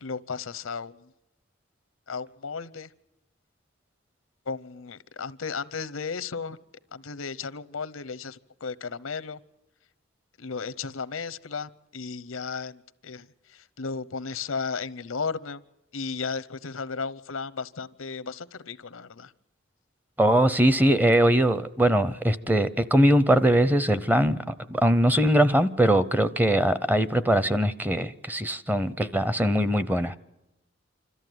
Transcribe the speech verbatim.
lo pasas a un, a un molde. Con, antes, antes de eso, antes de echarle un molde, le echas un poco de caramelo, lo echas la mezcla y ya eh, lo pones a- en el horno y ya después te saldrá un flan bastante, bastante rico, la verdad. Oh, sí, sí, he oído, bueno, este, he comido un par de veces el flan, a- aún no soy un gran fan, pero creo que ha- hay preparaciones que, que sí son, que la hacen muy, muy buenas.